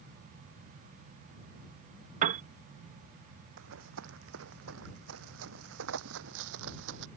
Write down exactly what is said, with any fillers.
(no speech)